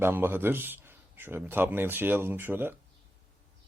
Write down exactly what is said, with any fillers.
Ben Bahadır. Şöyle bir thumbnail şeyi alalım şöyle.